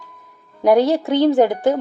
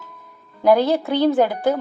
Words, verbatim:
நிறைய க்ரீம்ஸ் எடுத்து